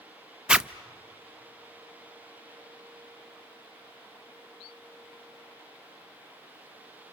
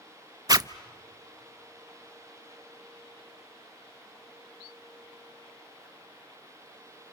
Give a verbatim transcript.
(no speech)